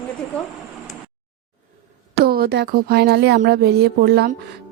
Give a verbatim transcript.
তো দেখো ফাইনালি আমরা বেরিয়ে পড়লাম।